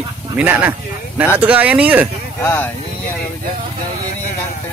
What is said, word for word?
Minat nah. Nak nak tukar yang ni ke? Ha, ini yang ni nak